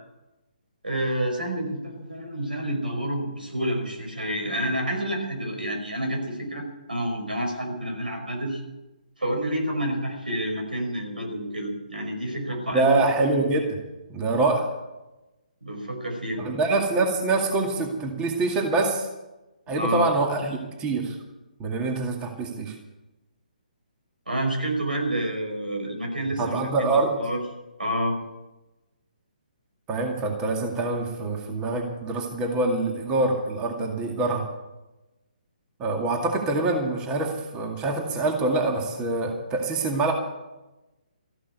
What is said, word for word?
آه، سهل تفتحه فعلا وسهل تدوره بسهوله. مش مش هي... انا عايز اقول لك حاجه بقى. يعني انا جات لي فكره، انا والجماعه اصحابي كنا بنلعب بادل، فقلنا ليه طب ما نفتحش مكان بادل وكده. يعني دي فكره ده بصراحه حلو جدا، ده رائع. بفكر فيها. ده نفس نفس نفس كونسيبت البلاي ستيشن، بس هيبقى طبعا اه هو اغلى كتير من ان انت تفتح بلاي ستيشن. اه مشكلته بقى ال- المكان لسه محددين هتأجر له ارض، ايجار. اه فاهم؟ فانت لازم تعمل في في دماغك دراسة جدوى للايجار، الارض قد ايه ايجارها. آه، واعتقد تقريبا، مش عارف مش عارف انت سألت ولا لا، بس آه، تأسيس الملعب